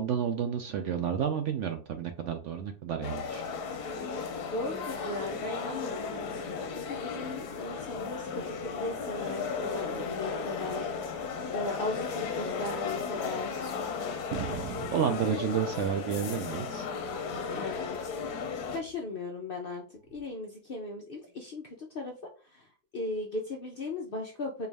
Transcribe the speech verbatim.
Ondan olduğunu söylüyorlardı ama bilmiyorum tabii ne kadar doğru ne kadar yanlış. Doğrudur yani ben inanmıyorum buna. Çünkü bizim insanımız kötülükleri sever, dolandırıcılık sever, e, algı sistemleri sever. Dolandırıcılığı sever diyebilir miyiz? Evet. Şaşırmıyorum ben artık. İleğimizi, kemiğimizi. Bir de işin kötü tarafı e, geçebileceğimiz başka